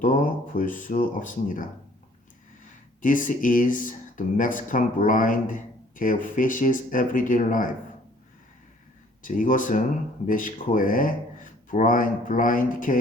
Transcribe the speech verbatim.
또 볼 수 없습니다. This is the Mexican blind catfish's everyday life. 자, 이것은 멕시코의 blind, blind